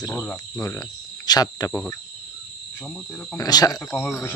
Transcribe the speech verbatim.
ভোর রাত ভোর রাত সাতটা প্রহর সম্ভবত এরকম একটা কম হবে।